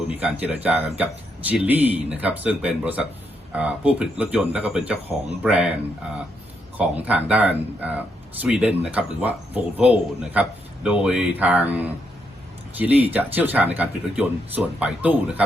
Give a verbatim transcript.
มีการเจรจากันกับจิลลี่นะครับซึ่งเป็นบริษัทผู้ผลิตรถยนต์แล้วก็เป็นเจ้าของแบรนด์ของทางด้านสวีเดนนะครับหรือว่า Volvo นะครับโดยทางจิลลี่จะเชี่ยวชาญในการผลิตรถยนต์ส่วนปลายตู้นะครับ